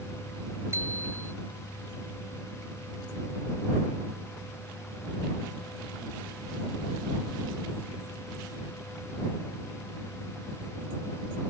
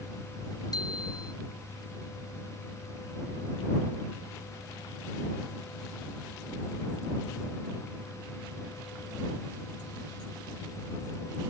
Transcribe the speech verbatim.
(no speech)